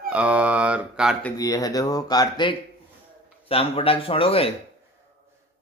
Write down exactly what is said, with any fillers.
और कार्तिक ये है, देखो कार्तिक शाम को पटाखे छोड़ोगे?